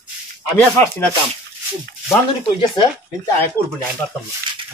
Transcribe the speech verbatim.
আমি আর পারছি না কাম বান্ধবী কই গেছে কিন্তু আয় করবো না আমি পারতাম না